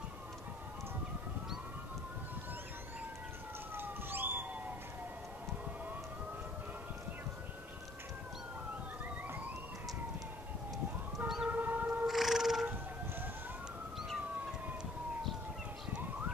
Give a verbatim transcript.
(no speech)